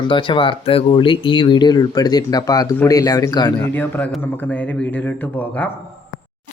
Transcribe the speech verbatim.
സന്തോഷ വാർത്ത കൂടി ഈ വീഡിയോയിൽ ഉൾപ്പെടുത്തിയിട്ടുണ്ട്. അപ്പോൾ അതും കൂടി എല്ലാവരും കാണുക. വീഡിയോ പ്രകാരം നമുക്ക് നേരെ വീഡിയോയിലോട്ട് പോകാം.